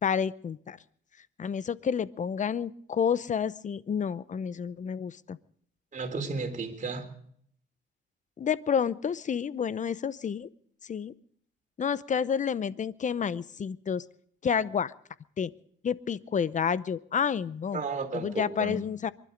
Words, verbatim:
Para de contar. A mí eso que le pongan cosas y no, a mí eso no me gusta. Una tocinetica. De pronto sí, bueno, eso sí, sí. No, es que a veces le meten que maicitos, que aguacate, que pico de gallo. Ay, no, No, luego ya tampoco. parece un sándwich